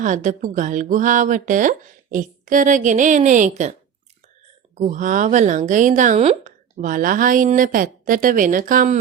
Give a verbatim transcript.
හදපු ගල් ගුහාවට එක් කරගෙන එන එක. ගුහාව ළඟ ඉඳන් වලහ ඉන්න පැත්තට වෙනකම්